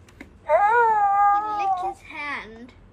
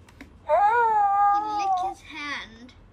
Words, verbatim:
Lick his hand.